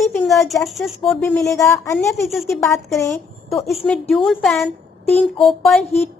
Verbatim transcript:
Finger gesture support भी मिलेगा। अन्य फीचर्स की बात करें तो इसमें ड्यूल फैन, तीन कॉपर हीट